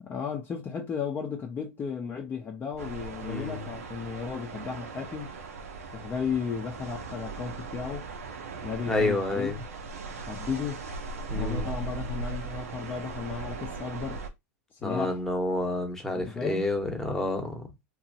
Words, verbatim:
اه انت شفت حته هو برضه كانت بنت المعيد بيحبها وجاي لك عشان هو بيحبها احمد حاتم، راح جاي دخل على الاكونت بتاعه نادي ايوه ايوه حدده. الموضوع مم. طبعا بقى دخل معاه اخر بقى دخل معاه على قصه اكبر اه سياح ان هو مش عارف فاهم. ايه و- اه